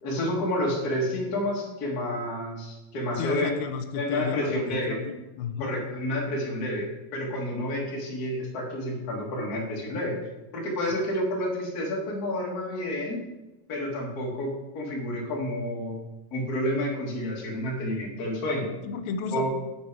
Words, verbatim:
Esos son como los tres síntomas que más, que más Sí, se o sea, que ven los que en te una llaman la depresión atención. leve. Ajá. Correcto, en una depresión leve. Pero cuando uno ve que sí está clasificando por una depresión leve. Porque puede ser que yo por la tristeza pues no duerma bien, pero tampoco configure como un problema de conciliación y mantenimiento del sueño. Sí, porque incluso O